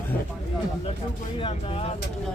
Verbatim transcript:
ਲੱਡੂ ਕੋਈ ਆਂਦਾ